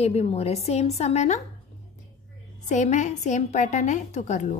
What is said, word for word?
ये भी मोर है, सेम सम है ना, सेम है, सेम पैटर्न है तो कर लो।